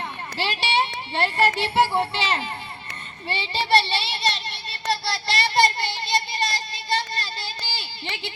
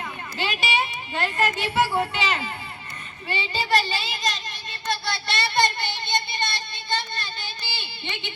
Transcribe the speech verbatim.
बेटे घर का दीपक होते हैं। बेटे भले ही घर में दीपक होता है पर बेटियां भी रोशनी कम ना देती। ये